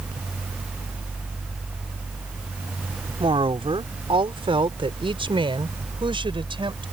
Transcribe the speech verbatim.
Moreover, all felt that each man who should attempt